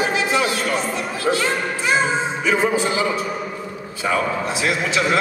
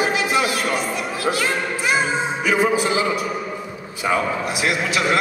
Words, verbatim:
Y nos vemos en la noche. Chao. Así es, muchas gracias.